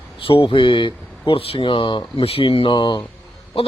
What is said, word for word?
ਸੋਫੇ, ਕੁਰਸੀਆਂ, ਮਸ਼ੀਨਾਂ